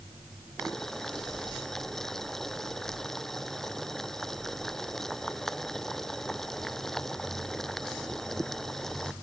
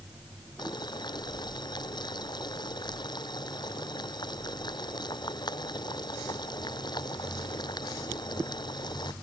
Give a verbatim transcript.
(no speech)